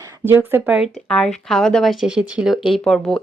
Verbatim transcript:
jokes apart, আর খাওয়া দাওয়া শেষে ছিল এই পর্ব